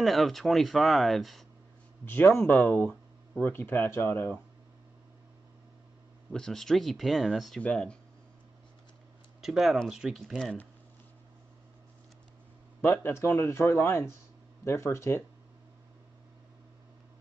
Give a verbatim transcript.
of twenty-five, Jumbo rookie patch auto. With some streaky pin. That's too bad. Too bad on the streaky pin. But that's going to Detroit Lions. Their first hit.